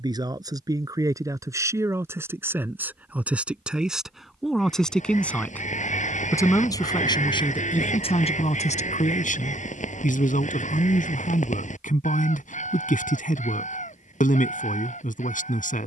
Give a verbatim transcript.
these arts as being created out of sheer artistic sense, artistic taste, or artistic insight. But a moment's reflection will show that every tangible artistic creation is the result of unusual handwork combined with gifted headwork. The limit for you, as the Westerner says.